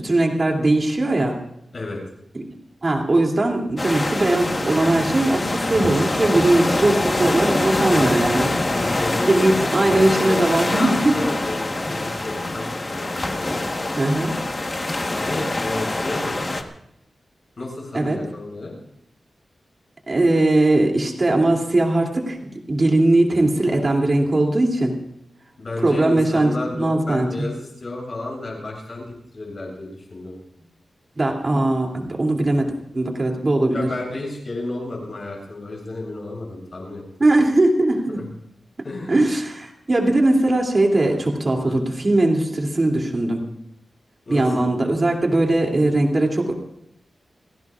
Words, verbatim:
Bütün renkler değişiyor ya. Evet. Ha, o yüzden demek ki beyaz olan her şey aslında siyah olmuş ve bir yönetici olması olarak kullanmıyor yani. Bizim aynı işinde de var. Nasıl evet. Ee, işte ama siyah artık gelinliği temsil eden bir renk olduğu için bence problem yaşanmaz bence. Beyaz istiyor falan der, baştan diktirirler diye düşündüm. Da, aa, onu bilemedim. Bak evet bu olabilir. Ya ben de hiç gelin olmadım hayatımda. O yüzden emin olamadım. Tahmin ettim. Ya bir de mesela şey de çok tuhaf olurdu. Film endüstrisini düşündüm. Bir Nasıl? yandan da. Özellikle böyle e, renklere çok